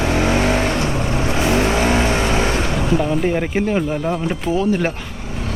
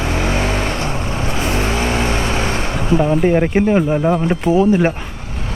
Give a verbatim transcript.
വണ്ടി ഇറക്കുന്നേ ഉള്ളൂ, അല്ല വണ്ടി പോകുന്നില്ല.